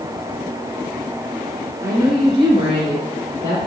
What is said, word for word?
I know you do, Ray. That's